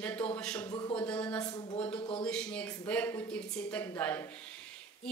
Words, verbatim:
для того, щоб виходили на свободу колишні екс-беркутівці і так далі.